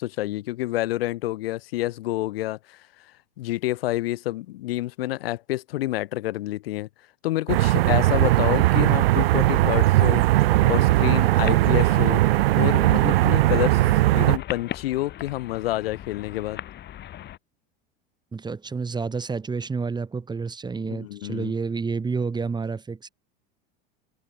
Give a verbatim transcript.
तो चाहिए, क्योंकि वैलोरेंट हो गया, सी एस गो हो गया, जी टी ए फाइव, ये सब गेम्स में ना एफ पी एस थोड़ी मैटर कर लेती हैं। तो मेरे को कुछ ऐसा बताओ कि हाँ टू फोर्टी हर्ट्स हो और स्क्रीन आई पी एस हो और मतलब इतने कलर्स एकदम पंची हो कि हाँ मज़ा आ जाए खेलने के बाद। जो अच्छा मतलब ज़्यादा सैचुरेशन वाले आपको कलर्स चाहिए तो चलो हम्म। ये भी ये भी हो गया हमारा फिक्स।